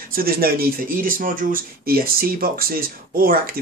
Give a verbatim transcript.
So there's no need for E D I S modules, E S C boxes, or active